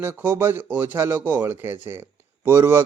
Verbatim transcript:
ને ખૂબ જ ઓછા લોકો ઓળખે છે. પૂર્વ